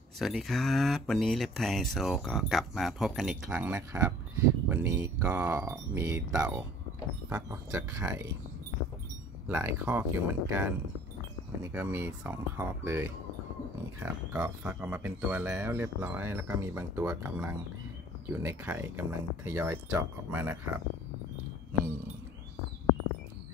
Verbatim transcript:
สวัสดีครับวันนี้เล็บไทยโซก็กลับมาพบกันอีกครั้งนะครับวันนี้ก็มีเต่าฟักออกจากไข่หลายคอกอยู่เหมือนกันวันนี้ก็มีสองคอกเลยนี่ครับก็ฟักออกมาเป็นตัวแล้วเรียบร้อยแล้วก็มีบางตัวกำลังอยู่ในไข่กำลังทยอยเจาะออกมานะครับนี่